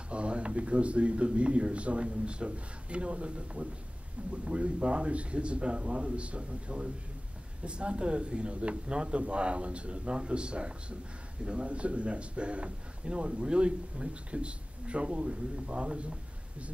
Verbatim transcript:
uh, and because the, the media are selling them stuff. You know, the, the, what, what really bothers kids about a lot of the stuff on television, it's not the, you know, the, not the violence, and not the sex, and, you know, not, certainly that's bad. You know what really makes kids trouble, that really bothers them?